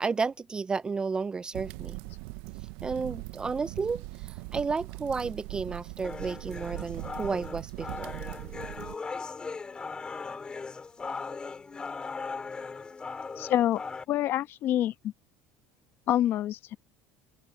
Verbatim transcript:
identity that no longer served me. And honestly, I like who I became after breaking more than who I was before. So we're actually almost